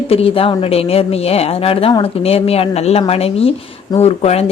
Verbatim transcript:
தெரியுதா உன்னுடைய நேர்மையை? அதனால தான் உனக்கு நேர்மையான நல்ல மனைவி, நூறு குழந்தை